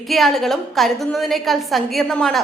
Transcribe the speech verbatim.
മിക്ക ആളുകളും കരുതുന്നതിനേക്കാൾ സങ്കീർണമാണ്